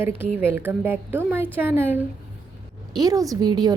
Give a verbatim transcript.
అందరికీ welcome back to my channel. ఈరోజు video